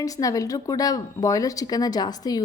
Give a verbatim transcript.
friends, ನಾವೆಲ್ಲರೂ ಕೂಡ boiler ಚಿಕನ್ನ ಜಾಸ್ತಿ